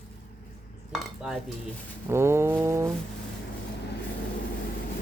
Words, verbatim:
สิบปลายปีโอ้